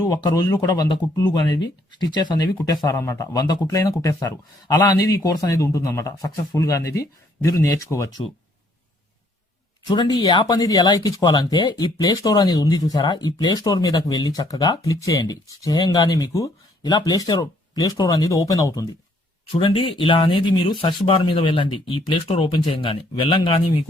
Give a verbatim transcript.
ఒక్క రోజులో కూడా వంద కుట్లు అనేవి స్టిచెస్ అనేవి కుట్టేస్తారు అనమాట. వంద కుట్లైనా కుట్టేస్తారు. అలా అనేది ఈ కోర్స్ అనేది ఉంటుంది అనమాట. సక్సెస్ఫుల్ గా అనేది మీరు నేర్చుకోవచ్చు. చూడండి, ఈ యాప్ అనేది ఎలా ఎక్కించుకోవాలంటే ఈ ప్లే స్టోర్ అనేది ఉంది చూసారా, ఈ ప్లే స్టోర్ మీదకి వెళ్లి చక్కగా క్లిక్ చేయండి. చేయంగానే మీకు ఇలా ప్లే స్టోర్ ప్లే స్టోర్ అనేది ఓపెన్ అవుతుంది. చూడండి, ఇలా అనేది మీరు సెర్చ్ బార్ మీద వెళ్ళండి. ఈ ప్లే స్టోర్ ఓపెన్ చేయంగానే వెళ్ళంగానే మీకు